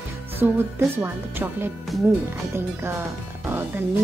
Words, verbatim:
So this one, the chocolate moon, I think uh, uh, the name